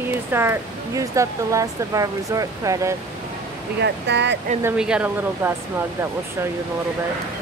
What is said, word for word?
We used our used up the last of our resort credit. We got that, and then we got a little glass mug that we'll show you in a little bit.